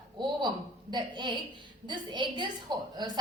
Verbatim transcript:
ovum, the egg, this egg is uh,